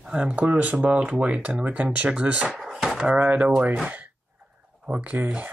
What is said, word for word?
I'm curious about weight, and we can check this right away. Okay,